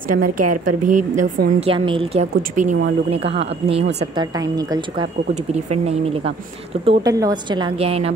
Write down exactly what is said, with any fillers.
Customer care पर भी phone किया, मेल किया, कुछ भी नहीं हुआ। लोग ने कहा अब नहीं हो सकता, टाइम निकल चुका है, आपको कुछ भी रिफंड नहीं मिलेगा। तो टोटल लॉस चला गया है ना।